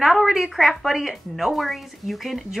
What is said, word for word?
Not already a craft buddy, no worries, you can join